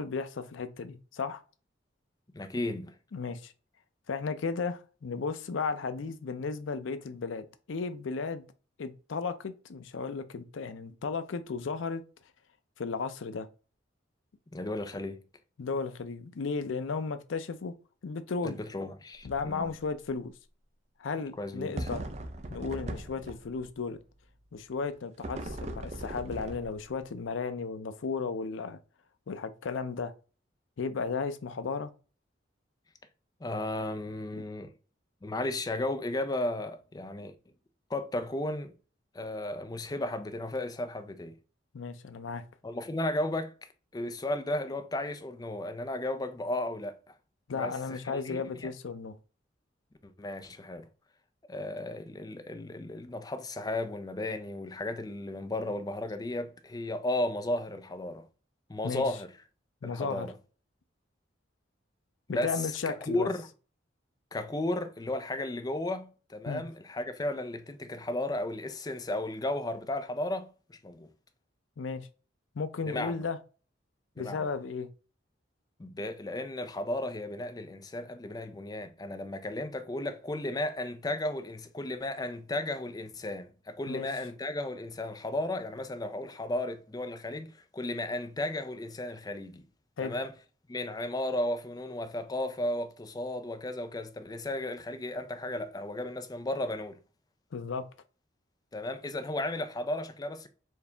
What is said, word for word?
بيحصل في الحتة دي صح؟ اكيد. ماشي. فاحنا كده نبص بقى على الحديث بالنسبة لبقية البلاد. ايه بلاد انطلقت، مش هقول لك انت يعني انطلقت وظهرت في العصر ده؟ دول الخليج. دول الخليج. ليه؟ لأنهم اكتشفوا البترول، البترول. بقى معاهم مم. شوية فلوس. هل كويس جدا. نقدر نقول إن شوية الفلوس دولت وشوية ناطحات الس- السحاب اللي عاملينها وشوية المراني والنافورة وال والكلام ده يبقى ده اسمه حضارة؟ أم... معلش هجاوب إجابة يعني قد تكون آه، مسهبة حبتين أو فيها إسهاب حبتين. ماشي أنا معاك. هو المفروض إن أنا أجاوبك السؤال ده اللي هو بتاع يس أور نو، إن أنا أجاوبك بآه أو لأ. لا أنا بس مش عايز إجابة يس خليني. أو نو. ماشي حلو. آه، ال- ال- ال- ال- ناطحات السحاب والمباني والحاجات اللي من بره والبهرجة ديت هي اه مظاهر الحضارة، مظاهر ماشي. مظاهر الحضارة. بتعمل بس شكل ككور، بس. ككور اللي هو الحاجة اللي جوه مم. تمام، الحاجة فعلا اللي بتنتج الحضارة او الاسنس او الجوهر بتاع الحضارة مش موجود. ماشي. ممكن نقول بمعنى ده بمعنى بسبب إيه؟ ب... لان الحضارة هي بناء للانسان قبل بناء البنيان. انا لما كلمتك واقول لك كل ما انتجه الانسان، كل ما انتجه الانسان كل ما ماشي. انتجه الانسان الحضارة، يعني مثلا لو هقول حضارة دول الخليج كل ما انتجه الانسان الخليجي حلو. تمام، من عمارة وفنون وثقافة واقتصاد وكذا وكذا. طب الانسان الخليجي ايه انتج حاجة؟ لا، هو جاب الناس من بره بنوا له. بالظبط. تمام، اذا هو عمل الحضاره شكلها بس